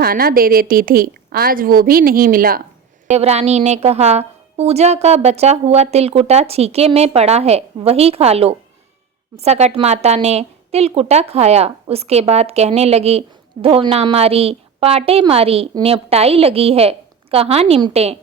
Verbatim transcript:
खाना दे देती थी, आज वो भी नहीं मिला। देवरानी ने कहा, पूजा का बचा हुआ तिलकुटा छीके में पड़ा है, वही खा लो। सकट माता ने तिलकुटा खाया। उसके बाद कहने लगी, धोवना मारी, पाटे मारी, निपटाई लगी है, कहाँ निमटे।